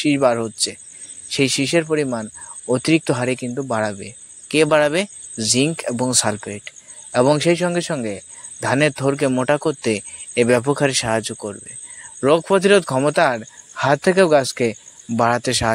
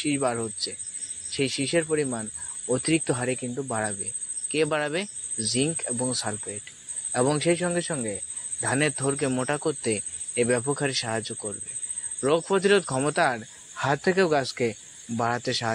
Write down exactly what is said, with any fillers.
শীষ বার হচ্ছে, সেই শীষের পরিমাণ অতিরিক্ত হারে কিন্তু বাড়াবে। কে বাড়াবে? জিঙ্ক এবং সালফেট। এবং সেই সঙ্গে সঙ্গে ধানের থোরকে মোটা করতে এ ব্যাপক হারে সাহায্য করবে। রোগ প্রতিরোধ ক্ষমতার হাত থেকেও গাছকে বাড়াতে সাহায্য